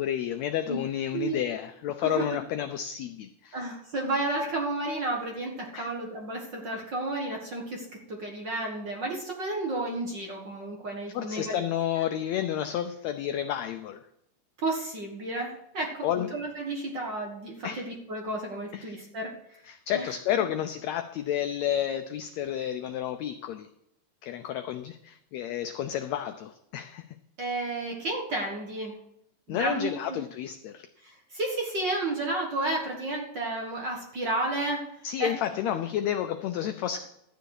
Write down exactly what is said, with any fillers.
Pure io, mi hai dato un'i un'idea, lo farò non appena possibile. Se vai ad Alcamo Marina, praticamente a cavallo tra Balestrata e Alcamo Marina c'è un chioschetto che li vende, ma li sto vedendo in giro comunque nei Forse nei stanno rivivendo una sorta di revival. Possibile. Ecco O appunto al la felicità di fatte piccole cose come il Twister. Certo, spero che non si tratti del Twister di quando eravamo piccoli, che era ancora conge ehm, s conservato. Ehm, che intendi? Non è un gelato il Twister? Sì, sì, sì, è un gelato, è praticamente a spirale, Sì, e è infatti no, mi chiedevo che appunto se fosse